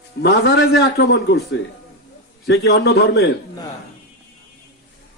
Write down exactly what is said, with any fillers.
মাজারে যে আক্রমণ করছে সে কি অন্য ধর্মের না।